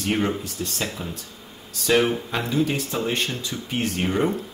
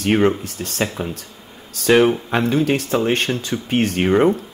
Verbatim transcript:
zero is the second. So I'm doing the installation to P zero.